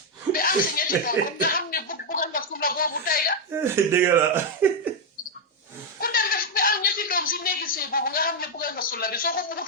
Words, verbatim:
bi am si ñetti moom comme nga xam ne bëggal na fu la boobu tey la dëgg la ku dem ba am ñetti doom si néegi sëy boobu nga xam ne bëggal na sulla bi soo ko